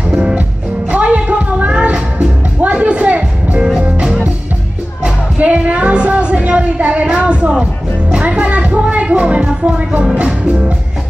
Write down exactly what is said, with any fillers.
Oye, ¿cómo va? What dice? Que no son, señorita, que no son. Hay para la cone, come, la cone, come.